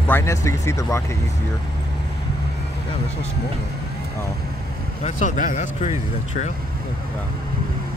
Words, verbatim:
brightness so you can see the rocket easier. Damn, they're so small though. Oh. That's not that. That's crazy. That trail? Yeah.